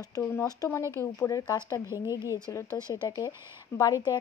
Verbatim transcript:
নষ্ট নষ্ট মানে কি উপরের কাজটা ভেঙে গিয়েছিল, তো সেটাকে বাড়িতে